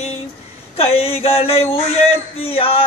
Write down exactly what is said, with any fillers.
கைகளை உயர்த்தியா